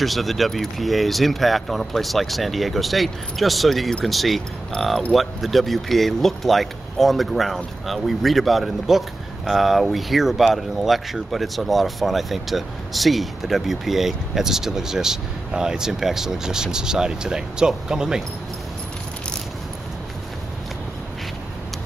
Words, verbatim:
of the W P A's impact on a place like San Diego State, just so that you can see uh, what the W P A looked like on the ground. Uh, we read about it in the book, uh, we hear about it in the lecture, but it's a lot of fun, I think, to see the W P A as it still exists, uh, its impact still exists in society today. So come with me.